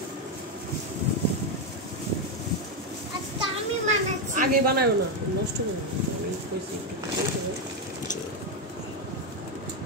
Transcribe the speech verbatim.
আজকে আমি বানাচ্ছি। আগে বানাও না, নষ্ট করো না। আমি কইছি